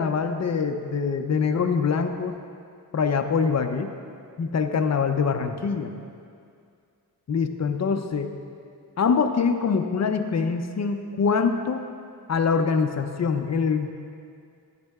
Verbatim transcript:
carnaval de, de, de negros y blancos por allá por Ibagué, y está el carnaval de Barranquilla. Listo, entonces, ambos tienen como una diferencia en cuanto a la organización. El,